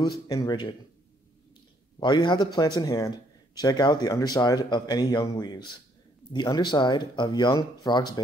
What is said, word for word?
smooth and rigid. While you have the plants in hand, check out the underside of any young leaves. The underside of young frogsby